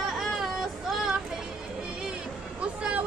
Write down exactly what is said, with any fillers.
صاحي